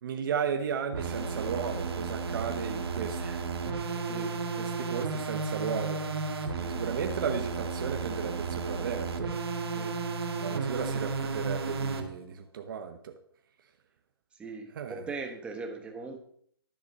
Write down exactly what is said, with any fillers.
Migliaia di anni senza l'uomo, cosa accade in questi in questi posti senza l'uomo? Sicuramente la vegetazione prenderebbe il sopravvento e la natura si riapproprierebbe di di tutto quanto. Sì, Eh. potente, cioè perché comunque